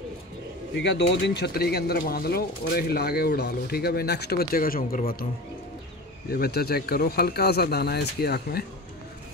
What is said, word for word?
ठीक है। दो दिन छतरी के अंदर बांध लो और हिला के उड़ा लो। ठीक है भाई। नेक्स्ट बच्चे का शौक करवाता हूँ। ये बच्चा चेक करो, हल्का सा दाना है इसकी आँख में।